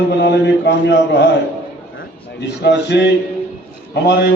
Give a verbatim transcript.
बनाने में कामयाब रहा है, जिसका श्रेय हमारे